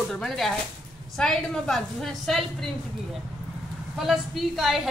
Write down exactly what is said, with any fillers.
बन रहा है। साइड में बाजू है, सेल्फ प्रिंट भी है, प्लस पी का है।